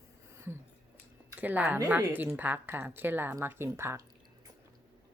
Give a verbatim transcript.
เคลามักกินผักค่ะเคลามักกินผัก